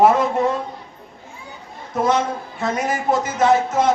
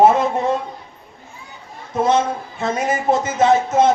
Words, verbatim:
বড় বোন, তোমার ফ্যামিলির প্রতি দায়িত্ব